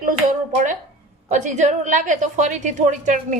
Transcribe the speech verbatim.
એટલું જરૂર પડે, પછી જરૂર લાગે તો ફરીથી થોડી ચટણી